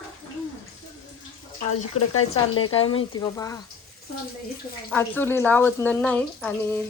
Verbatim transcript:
आज इकडं काय चाललंय काय माहिती बाबा. आज चुली लावत नाही आणि